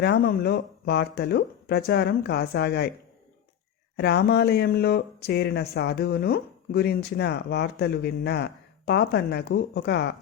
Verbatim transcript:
గ్రామంలో వార్తలు ప్రచారం కాసాగాయి. రామాలయంలో చేరిన సాధువును గురించిన వార్తలు విన్న పాపన్నకు ఒక